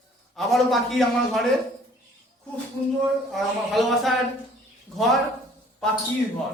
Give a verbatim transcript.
আবারও পাখি আমার ঘরে, খুব সুন্দর আর আমার ভালোবাসার ঘর, পাখির ঘর।